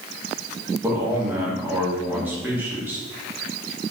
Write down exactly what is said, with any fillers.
But all men are of one species.